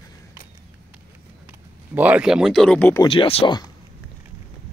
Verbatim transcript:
Bora que é muito urubu por dia só.